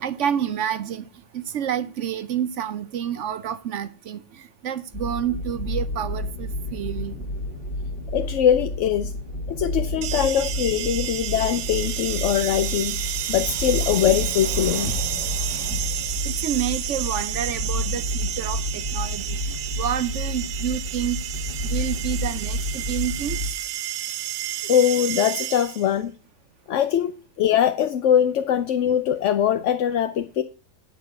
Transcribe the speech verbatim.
I can imagine. It's like creating something out of nothing. That's going to be a powerful feeling. It really is. It's a different kind of creativity than painting or writing, but still a very fulfilling. It's a make a wonder about the future of technology. What do you think will be the next big thing? Oh, that's a tough one. I think A I is going to continue to evolve at a rapid pace.